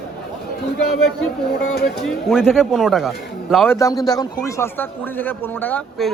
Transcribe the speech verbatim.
কুড়ি থেকে পনেরো টাকা। লাউয়ের দাম কিন্তু এখন খুবই সস্তা, কুড়ি থেকে পনেরো টাকা পেয়ে